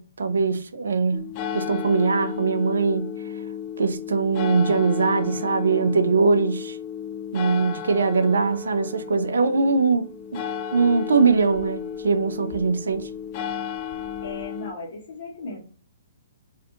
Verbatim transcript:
talvez é, questão familiar com a minha mãe, questão de amizade, sabe, anteriores, de querer agradar, sabe, essas coisas. É um, um, um turbilhão, né, de emoção que a gente sente.